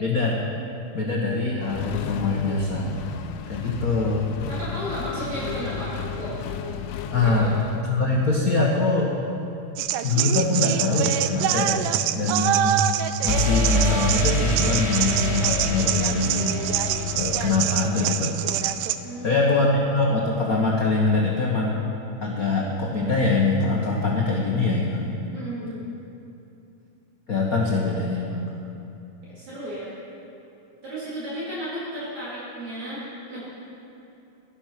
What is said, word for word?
Beda beda dari hal informal yang biasa, kayak gitu. Kakak tahu nggak maksudnya pendapat aku waktu Ah, kalau itu sih aku dulu tuh aku nggak tahu ya kenapa ya, dan masih penasaran juga sih cuman belum sempat ngelihat eh, kenapa ada gitu. Tapi aku waktu itu waktu pertama kali ngeliat itu emang agak kok beda ya ini kelengkapannya kayak gini ya gitu. Hmm, Kelihatan sih bedanya emang. ya seru ya. Terus itu tadi kan aku tertariknya, no,